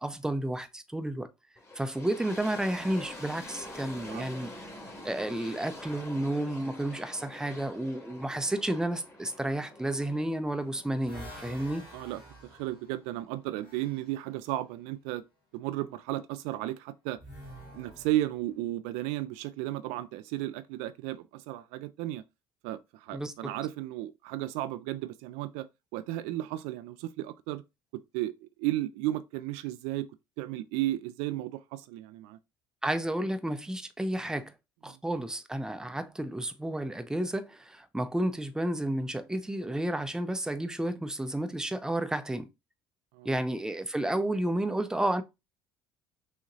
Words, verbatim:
أفضل لوحدي طول الوقت، ففوجئت إن ده ما ريحنيش، بالعكس كان يعني آآ الأكل والنوم ما كانوش أحسن حاجة، و وما حسيتش إن أنا است استريحت لا ذهنيًا ولا جسمانيًا، فاهمني؟ آه، لأ كتر خيرك بجد، أنا مقدّر قد إيه إن دي حاجة صعبة إن أنت تمُر بمرحلة تأثّر عليك حتى نفسيًا و وبدنيًا بالشكل ده، ما طبعًا تأثير الأكل ده أكيد هيبقى مأثّر على حاجات تانية، ف فح فأنا بالضبط. عارف إنه حاجة صعبة بجد، بس يعني هو أنت وقتها إيه اللي حصل؟ يعني اوصف لي أكتر، كنت إيه ال يومك كان مشي إزاي، كنت بتعمل إيه، إزاي الموضوع حصل يعني معاك؟ عايز أقول لك ما فيش أي حاجة خالص، أنا قعدت الأسبوع الأجازة ما كنتش بانزل من شقتي غير عشان بس أجيب شوية مستلزمات للشقة وأرجع تاني، آه، يعني آآ في الأول يومين قُلت آه